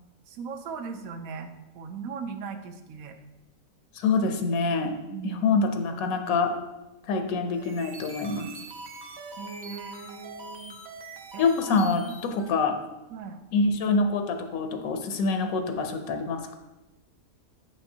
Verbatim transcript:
すごそうですよね。こう日本にない景色で。そうですね。日本だとなかなか体験できないと思います。へえ。え、洋子さんはどこかはい。印象に残ったところとかおすすめに残った場所ってありますか？